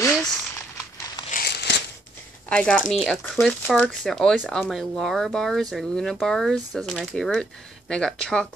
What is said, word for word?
is I got me a Clif Bar because they're always on my Lara bars or Luna bars. Those are my favorite. And I got chocolate